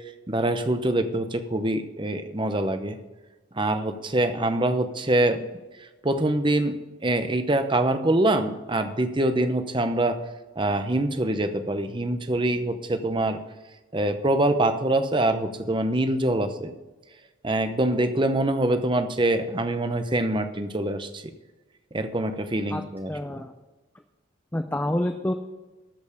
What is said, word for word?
দাঁড়ায় সূর্য দেখতে হচ্ছে খুবই এ মজা লাগে। আর হচ্ছে আমরা হচ্ছে প্রথম দিন এ এইটা কাভার করলাম। আর দ্বিতীয় দিন হচ্ছে আমরা আ হিমছড়ি যেতে পারি। হিমছড়ি হচ্ছে তোমার এ প্রবাল পাথর আছে আর হচ্ছে তোমার নীল জল আছে। একদম দেখলে মনে হবে তোমার যে আমি মনে হয় সেন্ট মার্টিন চলে আসছি। এরকম একটা ফিলিংস হয় আচ্ছা, আসলে। না তাহলে তো